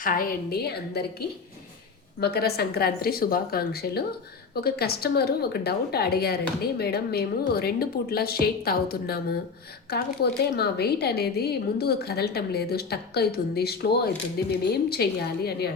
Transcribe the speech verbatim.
Hi అండి అందరికీ మకర సంక్రాంతి శుభాకాంక్షలు. ఒక కస్టమరు ఒక డౌట్ అడిగారండి, మేడం మేము రెండు పూట్ల షేక్ తాగుతున్నాము, కాకపోతే మా వెయిట్ అనేది ముందుకు కదలటం లేదు, స్టక్ అవుతుంది, స్లో అవుతుంది, మేము ఏం చెయ్యాలి అని